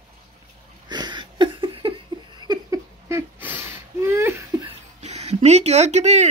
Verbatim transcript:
Mika, come here.